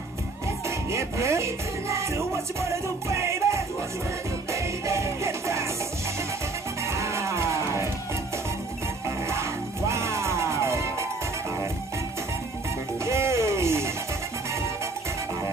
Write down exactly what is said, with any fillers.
Yeah, baby. Do what you wanna do, baby. Do what you wanna do, baby. Get down. Ah. Wow. Yay.